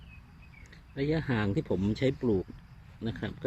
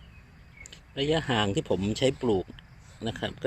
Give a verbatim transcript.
ระยะห่างที่ผมใช้ปลูกนะครับ